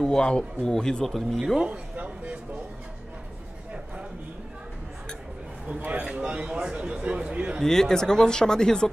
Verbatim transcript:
O, o risoto de milho. E esse aqui eu vou chamar de risoto